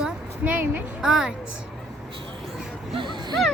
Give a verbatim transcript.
Neymiş? Ağaç.